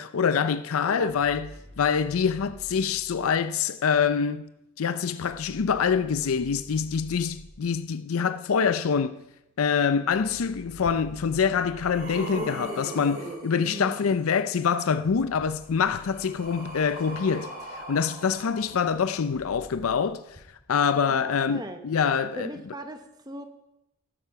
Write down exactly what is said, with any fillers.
oder radikal, weil, weil die hat sich so als, ähm, die hat sich praktisch über allem gesehen. Die, die, die, die, die, die, die hat vorher schon ähm, Anzüge von, von sehr radikalem Denken gehabt, dass man über die Staffel hinweg, sie war zwar gut, aber Macht hat sie korrump, äh, korrumpiert. Und das, das fand ich, war da doch schon gut aufgebaut. Aber ähm, ja. Für mich war das so